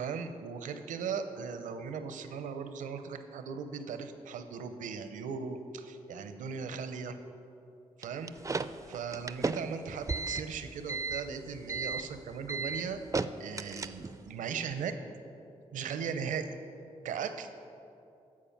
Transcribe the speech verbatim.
تمام. وغير كده آه، لو جينا بصينا لها برضه زي ما قلت لك، الاتحاد الاوروبي انت عارف الاتحاد الاوروبي يعني يورو، يعني الدنيا غاليه، فاهم. فلما جيت عملت حبه سيرش كده وبتاع، لقيت ان هي اصلا كمان رومانيا آه، المعيشه هناك مش غاليه نهائي، كاكل